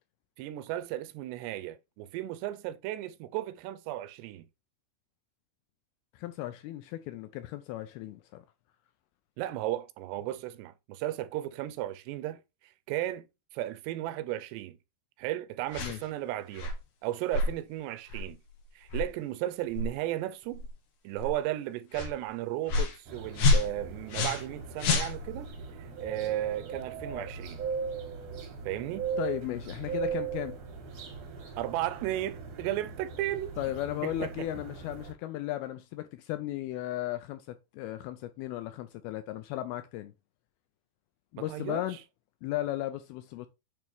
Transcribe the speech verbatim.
في مسلسل اسمه النهاية، وفي مسلسل تاني اسمه كوفيد خمسة وعشرين. خمسة وعشرين مش فاكر انه كان خمسة وعشرين بصراحة. لا ما هو ما هو بص اسمع، مسلسل كوفيد خمسة وعشرين ده كان في ألفين وواحد وعشرين. حلو، اتعمل في السنة ماشي. اللي بعديها، او سوري ألفين واتنين وعشرين. لكن مسلسل النهاية نفسه اللي هو ده اللي بيتكلم عن الروبوتس وما بعد مية سنة يعني كده، آه، كان ألفين وعشرين. فاهمني؟ طيب ماشي، احنا كده كام كام؟ أربعة اتنين، غلبتك تاني. طيب انا بقول لك ايه، انا مش ه- مش هكمل لعبة، انا مش سيبك تكسبني آه، خمسة آه، خمسة اتنين ولا خمسة تلاتة، انا مش هلعب معاك تاني. ما بص بقى انت- تهيرش. لا لا لا، بص بص بص